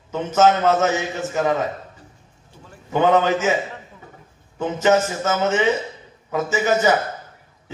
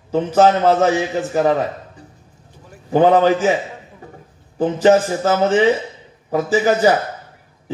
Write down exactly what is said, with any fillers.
तुमचा आणि माझा एकच करार आहे. तुम्हाला माहिती आहे तुमच्या शेतामध्ये प्रत्येकाच्या